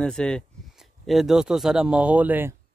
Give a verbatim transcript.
से ये दोस्तों सारा माहौल है।